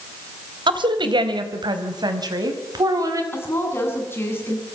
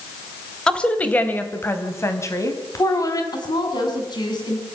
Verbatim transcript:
Up to the beginning of the present century, poor women a small dose of juice in